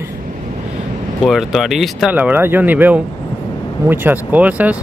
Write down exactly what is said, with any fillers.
Puerto Arista, la verdad yo ni veo muchas cosas.